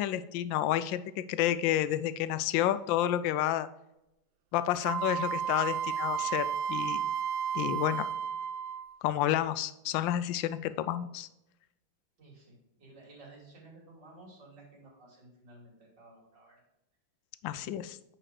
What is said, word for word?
el destino, o hay gente que cree que desde que nació todo lo que va, va pasando es lo que estaba destinado a ser. Y, y bueno, como hablamos, son las decisiones que tomamos. Y sí, y, la- y las decisiones que tomamos son las que nos hacen finalmente a cada una, ¿verdad? Así es.